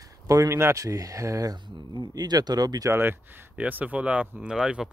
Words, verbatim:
powiem inaczej, e, idzie to robić, ale ja sobie wolę live'a